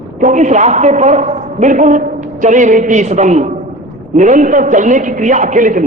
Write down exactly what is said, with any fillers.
क्योंकि इस रास्ते पर बिल्कुल चली हुई थी सदम, निरंतर चलने की क्रिया अकेले चलने